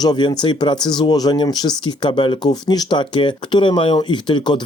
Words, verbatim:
dużo więcej pracy z ułożeniem wszystkich kabelków niż takie, które mają ich tylko